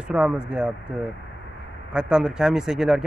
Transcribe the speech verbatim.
suramiz deyapti. Qayerdandir komissiya kelar